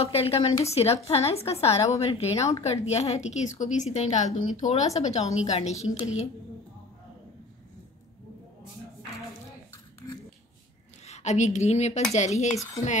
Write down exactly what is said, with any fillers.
Cocktail का मैंने जो सिरप था ना इसका सारा वो मैंने ड्रेन आउट कर दिया है। ठीक है, इसको भी इसी तरह डाल दूंगी, थोड़ा सा बचाऊंगी गार्निशिंग के लिए। अब ये ग्रीन मेपल जेली है, इसको मैं